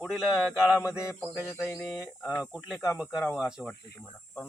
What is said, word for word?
पुढील काळामध्ये पंकजाताईने कुठले कामं करावं असं वाटतं तुम्हाला?